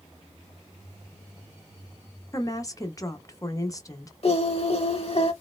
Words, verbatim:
Her mask had dropped for an instant.